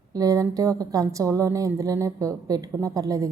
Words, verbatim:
లేదంటే ఒక కంచంలోనే ఇందులోనే పెట్టుకున్నా పర్లేదు.